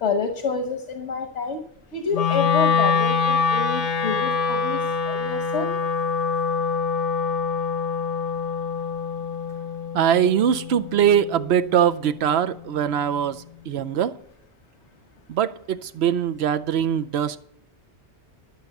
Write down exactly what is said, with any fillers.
color choices in my time. Did you ever dabble in any creative hobbies uh, yourself? I used to play a bit of guitar when I was younger, but it's been gathering dust